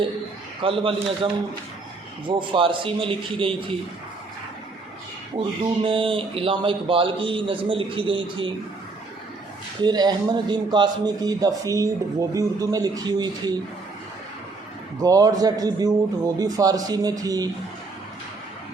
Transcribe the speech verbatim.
कल वाली नज़म वो फ़ारसी में लिखी गई थी, उर्दू में इल्लामा इकबाल की नज़में लिखी गई थी, फिर अहमद नदीम कासमी की द फीड वो भी उर्दू में लिखी हुई थी, गॉड्स एट्रीब्यूट वो भी फ़ारसी में थी,